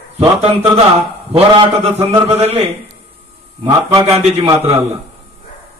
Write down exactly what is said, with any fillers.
ಸ್ವಾತಂತ್ರ್ಯದ ಹೋರಾಟದ ಸಂದರ್ಭದಲ್ಲಿ ಮಹಾತ್ಮ ಗಾಂಧೀಜಿ ಮಾತ್ರ ಅಲ್ಲ,